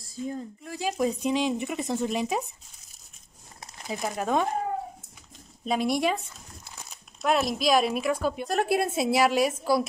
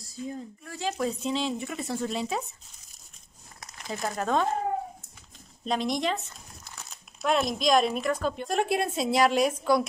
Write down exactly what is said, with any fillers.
Incluye, pues tienen, yo creo que son sus lentes, el cargador, laminillas para limpiar el microscopio. Solo quiero enseñarles con